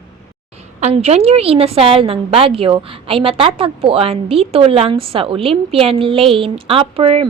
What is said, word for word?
Ang Junior Inasal ng Baguio ay matatagpuan dito lang sa Olympian Lane, Upper